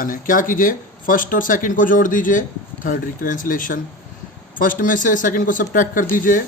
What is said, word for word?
क्या कीजिए, फर्स्ट और सेकंड को जोड़ दीजिए, थर्ड रिकरेंसिलेशन। फर्स्ट में से सेकंड को सब्ट्रैक्ट कर दीजिए,